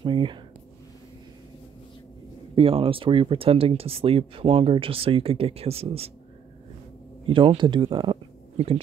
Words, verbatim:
me. Be honest, were you pretending to sleep longer just so you could get kisses? You don't have to do that. You can